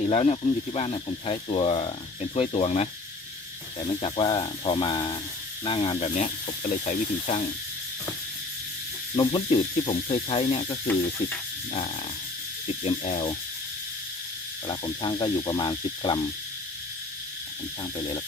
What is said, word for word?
จริงแล้วเนี่ยผมอยู่ที่บ้านเนี่ยผมใช้ตัวเป็นถ้วยตวงนะแต่เนื่องจากว่าพอมาหน้างานแบบนี้ผมก็เลยใช้วิธีชั่งนมข้นจืดที่ผมเคยใช้เนี่ยก็คือสิบอ่าสิบมิลลิลิตรเวลาผมชั่งก็อยู่ประมาณสิบกรัมผมชั่งไปเลยแล้ว